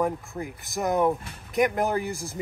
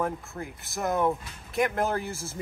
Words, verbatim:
One Creek. So Camp Miller uses